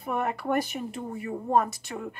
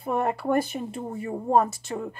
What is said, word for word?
a question, do you want to